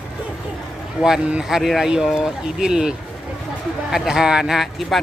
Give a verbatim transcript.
วันhari raya Idul Adha นะฮะที่บ้าน